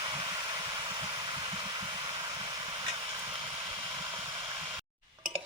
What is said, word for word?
(no speech)